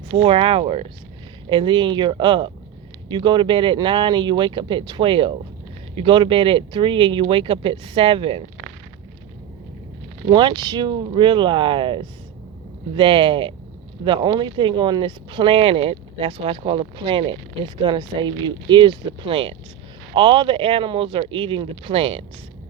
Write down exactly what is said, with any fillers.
four hours, and then you're up. You go to bed at nine and you wake up at twelve. You go to bed at three and you wake up at seven. Once you realize that the only thing on this planet, that's why it's called a planet, it's going to save you, is the plants. All the animals are eating the plants.